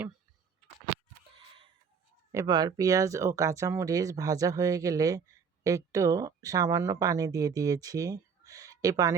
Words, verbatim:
এবার পেঁয়াজ ও কাঁচামরিচ ভাজা হয়ে গেলে একটু সামান্য পানি দিয়ে দিয়েছি। এই পানি